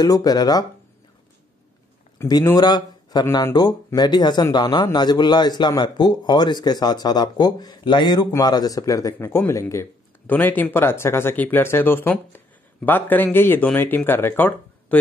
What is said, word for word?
Marcelo Pereira, Binura Fernando, मेडी हसन राना, नाजिबुल्लाह इस्लाम अप्पू और इसके साथ साथ आपको लाहिरू कुमारा जैसे प्लेयर देखने को मिलेंगे। दोनों ही टीम पर अच्छा खासा की प्लेयर्स है दोस्तों। बात करेंगे ये दोनों ही टीम का रिकॉर्ड, तो